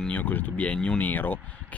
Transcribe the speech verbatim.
questo biennio nero